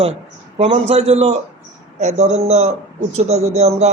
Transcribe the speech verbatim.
common size হলো ধরেন না উচ্চতা যদি আমরা